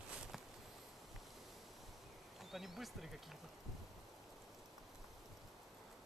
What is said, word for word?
Вот они быстрые какие-то.